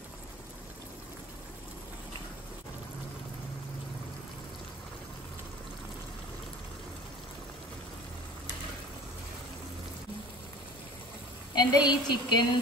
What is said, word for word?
എൻ്റെ ഈ ചിക്കൻ